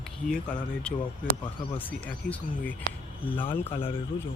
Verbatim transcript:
ঘিয়ে কালারের জবা ফুলের পাশাপাশি একই সঙ্গে লাল কালারেরও জবা